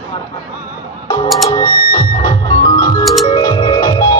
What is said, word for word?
(no speech)